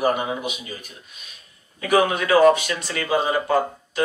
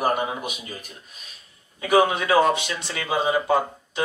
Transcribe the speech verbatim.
കാണാനാണ് ക്വസ്റ്റ്യൻ ചോദിച്ചത്. എനിക്ക് തോന്നുന്നത് ഇതിന്റെ ഓപ്ഷൻസിൽ ഈ പറഞ്ഞ പോലെ പത്ത്